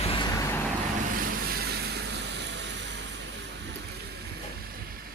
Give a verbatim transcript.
(no speech)